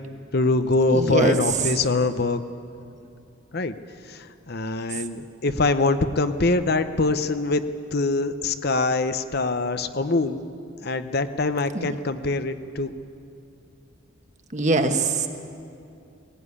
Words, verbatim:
to go for an office Yes. or a work, right? And if I want to compare that person with uh, sky, stars, or moon, at that time I can compare it to. Yes.